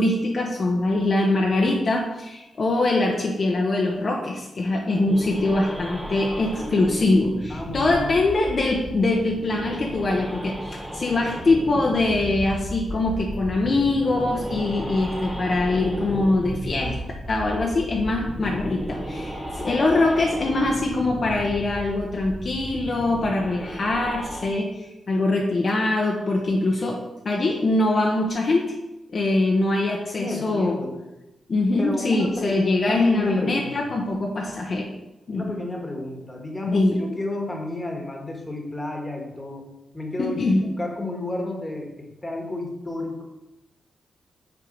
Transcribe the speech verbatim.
turísticas son la isla de Margarita o el archipiélago de los Roques, que es un sitio bastante exclusivo. Todo depende del, del plan al que tú vayas, porque si vas tipo de así como que con amigos y, y para ir como de fiesta o algo así, es más Margarita. En Los Roques es más así como para ir a algo tranquilo, para relajarse, algo retirado, porque incluso allí no va mucha gente, eh, no hay acceso. Uh-huh. Sí, se llega en avioneta con pocos pasajeros. Una pequeña pregunta, digamos, Dime. si yo quiero también, además de sol y playa y todo, me quiero buscar como un lugar donde esté algo histórico.